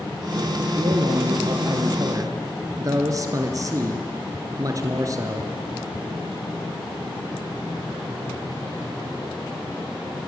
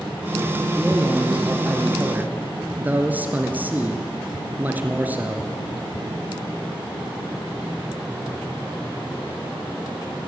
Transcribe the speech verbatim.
No longer taught by each other. Those spun at sea, much more so.